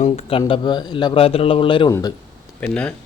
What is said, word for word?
കണ്ടപ്പോൾ എല്ലാ പ്രായത്തിലുള്ള പിള്ളേരും ഉണ്ട്. പിന്നെ